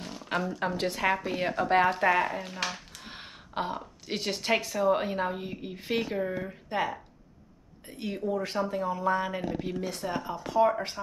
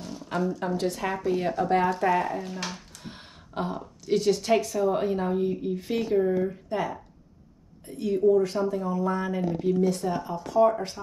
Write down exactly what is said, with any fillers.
I'm I'm just happy about that, and uh, uh, it just takes so you know you you figure that you order something online and if you miss a, a part or something.